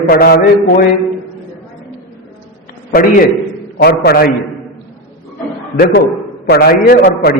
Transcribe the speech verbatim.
पढ़ावे कोई पढ़िए और पढ़ाइए। देखो, पढ़ाइए और पढ़िए।